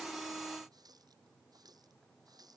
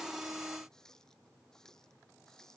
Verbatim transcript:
(no speech)